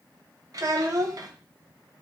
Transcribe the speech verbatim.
Mommy.